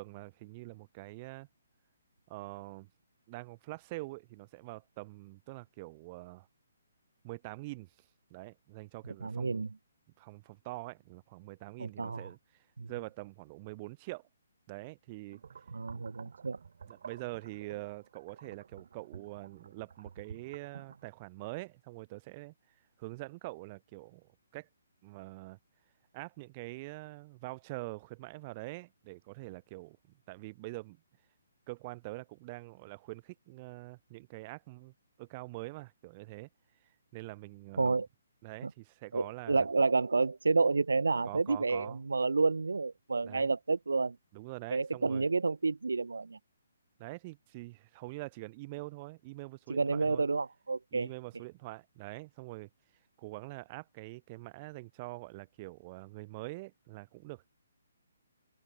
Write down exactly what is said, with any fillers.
mà hình như là một cái ờ, ờ, đang có flash sale ấy thì nó sẽ vào tầm, tức là kiểu uh, mười tám nghìn đấy, dành cho cái mười tám phòng nghìn phòng phòng to ấy là khoảng mười tám nghìn, phòng thì nó sẽ to. Ừ. rơi vào tầm khoảng độ mười bốn triệu đấy. Thì À, mười bốn triệu. bây giờ thì ờ, cậu có thể là kiểu cậu ờ, lập một cái ờ, tài khoản mới ấy, xong rồi tớ sẽ hướng dẫn cậu là kiểu cách mà áp những cái ờ, voucher khuyến mãi vào đấy để có thể là kiểu, tại vì bây giờ cơ quan tớ là cũng đang gọi là khuyến khích ờ, những cái app account mới mà kiểu như thế, nên là mình ờ, Ôi, đấy thì sẽ có là lại lại còn có chế độ như thế nào? có Thế thì có phải có mở luôn chứ, mở ngay đấy, lập tức luôn. đúng rồi đấy, Thế thì xong cần rồi những cái thông tin gì để mở nhỉ? đấy thì, thì hầu như là chỉ cần email thôi, email với số Chỉ điện cần thoại email thôi, thôi đúng không? Ok, email và số ok. điện thoại đấy, xong rồi cố gắng là áp cái cái mã dành cho gọi là kiểu ờ, người mới ấy, là cũng được